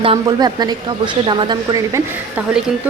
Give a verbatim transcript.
দাম বলবে আপনারা একটু অবশ্যই দামাদাম করে নেবেন, তাহলে কিন্তু